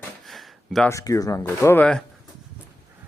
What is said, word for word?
Daszki już mam gotowe.